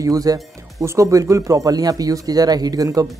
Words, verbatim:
Use है उसको बिल्कुल प्रॉपर्ली यहाँ पे यूज़ किया जा रहा है। हीट गन का